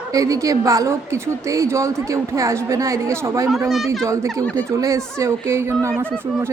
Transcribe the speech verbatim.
এদিকে বালক কিছুতেই জল থেকে উঠে আসবে না, এদিকে সবাই মোটামুটি জল থেকে উঠে চলে এসছে ওকে, এই জন্য আমার শ্বশুরমশাই